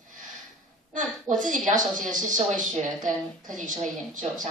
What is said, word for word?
那我自己比较熟悉的是社会学跟科技与社会研究相